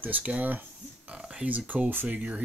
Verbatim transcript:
this guy. Uh, he's a cool figure.